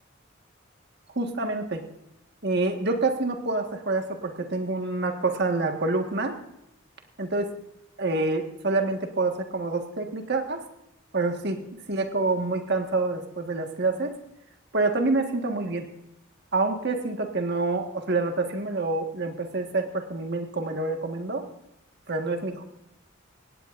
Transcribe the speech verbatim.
Justamente. Eh, yo casi no puedo hacer eso porque tengo una cosa en la columna. Entonces, eh, solamente puedo hacer como dos técnicas, pero sí, sí acabo muy cansado después de las clases, pero también me siento muy bien, aunque siento que no, o sea, la natación me lo, lo empecé a hacer porque mi médico me lo recomendó, pero no es mi hijo.